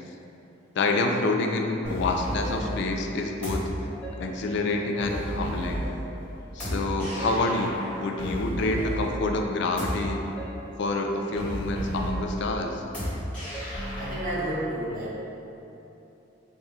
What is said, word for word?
The idea of floating in vastness of space is both exhilarating and humbling. So, how about you? Would you trade the comfort of gravity for a few moments among the stars? I think I would do that.